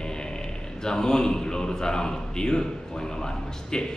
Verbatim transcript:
えー、ザ・モーニング・ロール・ザ・ランドっていう公演がありまして、